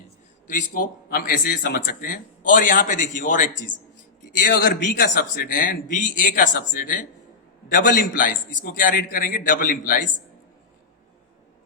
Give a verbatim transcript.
तो इसको हम ऐसे समझ सकते हैं। और यहाँ पे देखिए और एक चीज, ए अगर बी का सबसेट है, बी ए का सबसेट है, डबल इंप्लाइज, इसको क्या रीड करेंगे, डबल इंप्लाइज